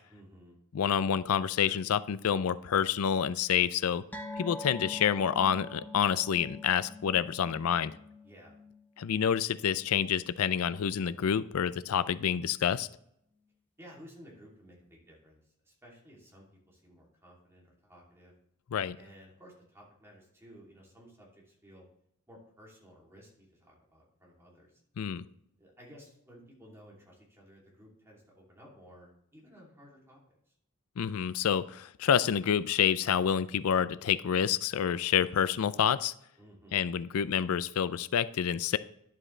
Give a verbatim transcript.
One-on-one conversations often feel more personal and safe, so people tend to share more on- honestly and ask whatever's on their mind. Have you noticed if this changes depending on who's in the group or the topic being discussed? Right. Hmm. Mm-hmm. So trust in the group shapes how willing people are to take risks or share personal thoughts. And when group members feel respected and safe,